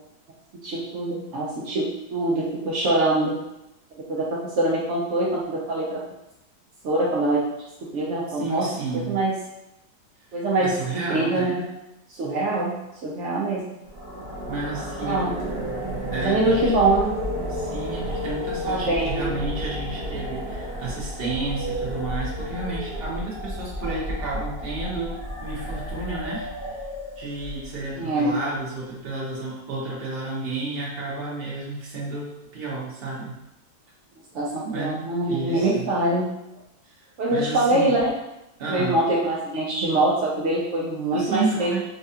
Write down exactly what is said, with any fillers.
sentiu tudo, ela sentiu tudo, ficou chorando. Depois a professora me contou, e quando eu falei para a professora, quando ela descobriu, ela falou, nossa, coisa mais, coisa mais é incrível, né? Surreal, surreal mesmo. Mas assim, não, é muito que bom. Sim, a gente tem muita sorte, que realmente a gente teve assistência e tudo mais, porque realmente há muitas pessoas por aí que acabam tendo o infortúnio, né? De serem atropeladas ou atropelar alguém e acaba mesmo sendo pior, sabe? A situação não ninguém falha. Pois eu te falei, né? Meu irmão teve um acidente de moto, só que o dele foi muito mais feio.